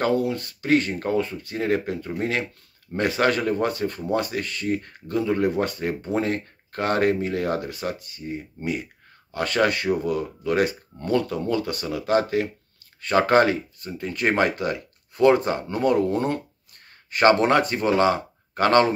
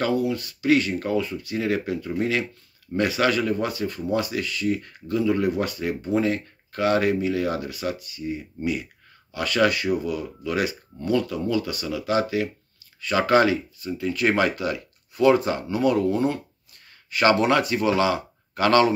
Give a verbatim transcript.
ca un sprijin, ca o susținere pentru mine, mesajele voastre frumoase și gândurile voastre bune care mi le adresați mie. Așa și eu vă doresc multă, multă sănătate. Șacalii, suntem cei mai tari. Forța numărul unu și abonați-vă la canalul